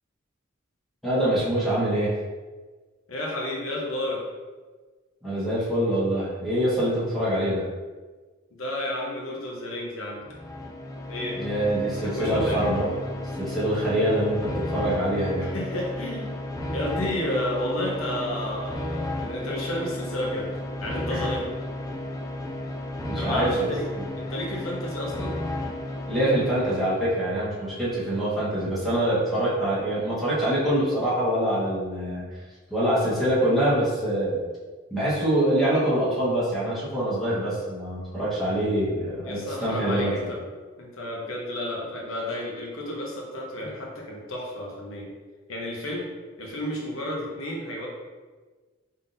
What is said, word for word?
لا ده مشموش عامل ايه؟ ايه يا حبيبي، ايه اخبارك؟ انا زي الفل والله. ايه يصل اللي انت بتتفرج عليه ده؟ ده يا عم لورد اوف ذا رينجز يا عم. ايه؟ يا دي السلسلة وحشني ولا ايه؟ الخرا، السلسلة الخيالة اللي انت بتتفرج عليها دي. يا ابني والله انت انت مش فاهم السلسله بجد، يعني انت ظالمني. مش طب عارف عارف. انت ليك انت ليك في الفانتسي اصلا؟ ليه في الفانتزي على فكرة، يعني انا مش مشكلتي في ان هو فانتزي، بس انا اتفرجت على يعني ما اتفرجتش عليه كله بصراحة، ولا على ال... ولا على السلسلة كلها، بس بحسه ليه علاقة بالاطفال بس، يعني انا اشوفه وانا صغير بس ما اتفرجش عليه يسا استمتع حرام عليك دلوقتي. انت. انت بجد، لا لا ف- ده ده ال- الكتب يسا بتاعته يعني حتى كانت تحفه فنيه. يعني الفيلم الفيلم مش مجرد اتنين هيواجهوا